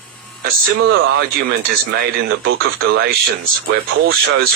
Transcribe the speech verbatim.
A similar argument is made in the book of Galatians, where Paul shows